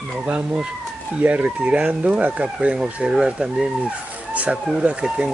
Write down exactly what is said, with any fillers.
Nos vamos ya retirando. Acá pueden observar también mis sakuras que tengo